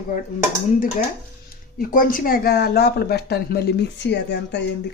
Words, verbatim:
ముందుగా ఈ కొంచెమేగా లోపల పెట్టడానికి మళ్ళీ మిక్సీ అది అంతా ఎందుకు